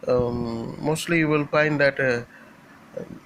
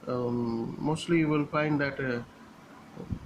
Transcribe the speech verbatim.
um, mostly you will find that uh,